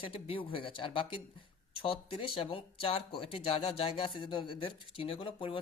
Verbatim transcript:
এটি বিয়োগ হয়ে গেছে। আর বাকি ছত্রিশ এবং চার এটি যা যা জায়গা আছে এদের চিহ্নের কোনো পরিবর্তন